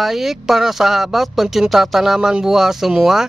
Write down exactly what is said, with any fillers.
Baik para sahabat pencinta tanaman buah semua,